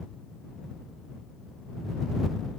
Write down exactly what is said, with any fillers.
(no speech)